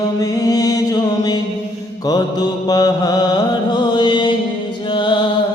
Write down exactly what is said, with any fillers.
জমে জমে কত পাহাড় হয়ে